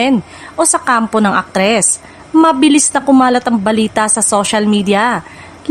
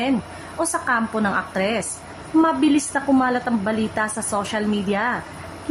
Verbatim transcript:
o sa kampo ng aktres. Mabilis na kumalat ang balita sa social media.